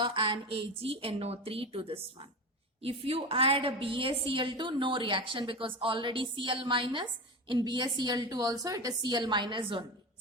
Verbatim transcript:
and A G N O three to this one. If you add B A C L two, no reaction because already C L minus. In B A C L two also it is C L minus only.